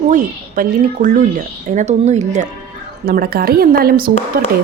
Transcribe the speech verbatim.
പോയി, പല്ലിന് കൊള്ളൂല്ല, അതിനകത്തൊന്നും ഇല്ല. നമ്മുടെ കറി എന്തായാലും സൂപ്പർ ടേസ്റ്റ്.